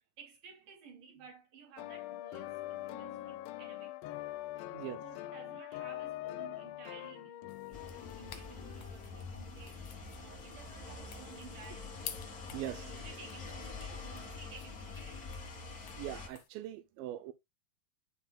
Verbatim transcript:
Like script is Hindi, but you have that voice in Tamil script Arabic. So Yes. Urdu does not have its own entirely Hindi, Hindi movie or Hindi play. It does not have its own entire script. It is Yes. totally taken from Hindi, mostly taken from Arabic. Yeah, actually, uh,